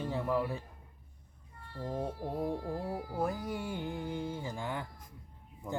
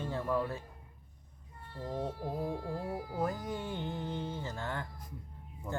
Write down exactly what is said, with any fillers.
อย่างเบาเลยโอ้โอ้โอ้โอ้ยเห็นนะ